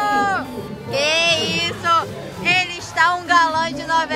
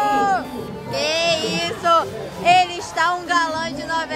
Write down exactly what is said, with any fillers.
Que isso! Ele está um galã de novela.